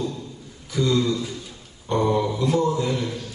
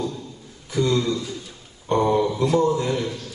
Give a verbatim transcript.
그 어, 음원을